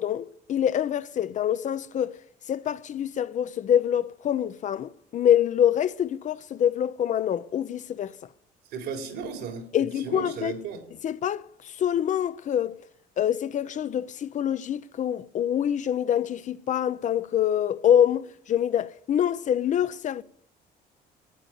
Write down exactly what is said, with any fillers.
Donc, il est inversé dans le sens que cette partie du cerveau se développe comme une femme, mais le reste du corps se développe comme un homme, ou vice-versa. C'est fascinant, ça. Et du coup, en fait, c'est pas seulement que euh, c'est quelque chose de psychologique, que oui, je m'identifie pas en tant qu'homme, je m'identifie... Non, c'est leur cerveau.